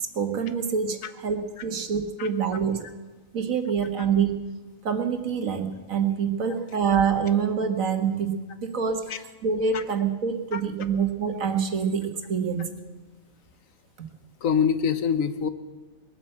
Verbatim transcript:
Spoken message helps to shape the values, behavior, and the community life, and people uh, remember them be- because they were connected to the emotional and share the experience. Communication before